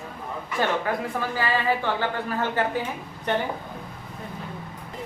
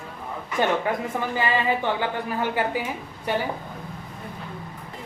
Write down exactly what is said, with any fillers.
चलो प्रश्न समझ में आया है तो अगला प्रश्न हल करते हैं। चलें